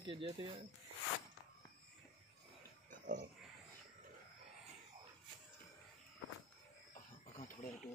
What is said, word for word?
के जेते थोड़ा